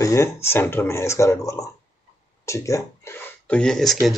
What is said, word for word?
तो ये सेंटर में है इसका रेड वाला, ठीक है। तो ये इसके